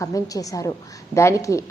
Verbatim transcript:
Comment చేశారు. దానికి